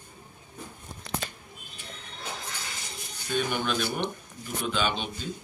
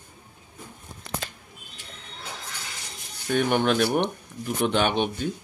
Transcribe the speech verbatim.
Same আমরা নেব দুটো দাগ অবধি।